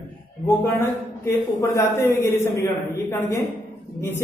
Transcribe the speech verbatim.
वो कण के ऊपर जाते हुए गिरे समीकरण है, ये कण के नीचे